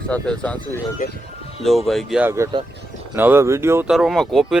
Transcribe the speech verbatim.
સાથે સાંસવી શકે. જો ભાઈ ગયા ઘટા ને હવે વિડીયો ઉતારવામાં કોપી